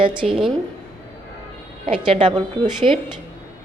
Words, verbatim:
chain, একটা double crochet,